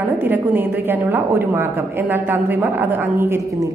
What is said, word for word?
ആണ് തിരക്ക് നിയന്ത്രിക്കാനുള്ള ഒരു മാർഗം. എന്നാൽ തന്ത്രിമാർ അത് അംഗീകരിക്കുന്നില്ല.